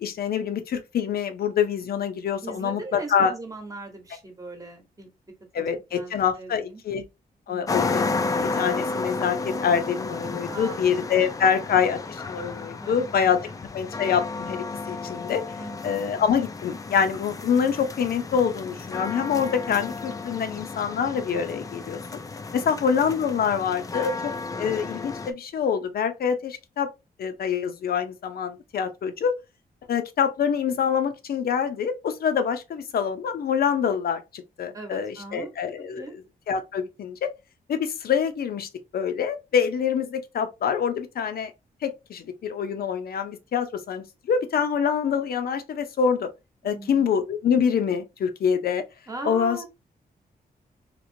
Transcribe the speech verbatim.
işte, ne bileyim, bir Türk filmi burada vizyona giriyorsa ona İzledin mi son mutlaka zamanlarda bir şey böyle ilk dikkatini Evet, geçen çeken, hafta sevdiğin? iki aaa, oynamıştım. Bir tanesi Nezaket Erden'in oyunuydu. Diğeri de Berkay Ateş'in oyunuydu. Bayağı da gitme şey yaptım her ikisi için de. Eee, ama gittim. Yani bu bunların çok kıymetli olduğunu düşünüyorum. Hem orada kendi kültüründen insanlarla bir araya geliyorsun. Mesela Hollandalılar vardı. Çok, eee, ilginç de bir şey oldu. Berkay Ateş kitap, eee, da yazıyor aynı zamanda tiyatrocu. Eee, kitaplarını imzalamak için geldi. O sırada başka bir salondan Hollandalılar çıktı, eee, Evet. Hı işte, hı. eee, Peki. tiyatro bitince ve biz sıraya girmiştik böyle ve ellerimizde kitaplar. Orada bir tane tek kişilik bir oyunu oynayan bir tiyatro sanatçısı duruyor. Bir tane Hollandalı yanaştı ve sordu. Eee, Hı hı. "Kim bu? Ünlü biri mi Türkiye'de?" Ondan A! so